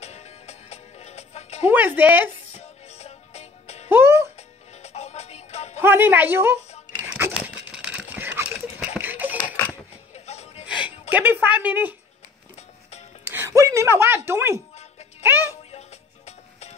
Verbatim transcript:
Who is this? Who? Honey, not you? Give me five minutes. What do you mean my wife doing? Eh?